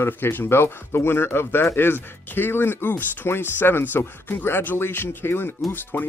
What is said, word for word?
notification bell. The winner of that is Kaylin Oofs twenty-seven. So congratulations, Kaylin Oofs twenty-seven.